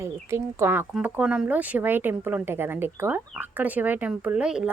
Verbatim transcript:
ఇంకా కుంభకోణంలో శివయ్య టెంపుల్ ఉంటాయి కదండి ఎక్కువ, అక్కడ శివయ్య టెంపుల్లో ఇలా